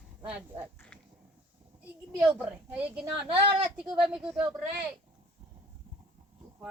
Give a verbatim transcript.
Iki dia obre, kayak gini, nah, lah tiku bami kudu obre.